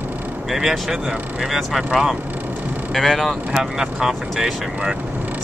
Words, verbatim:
Maybe I should though. Maybe that's my problem. Maybe I don't have enough confrontation where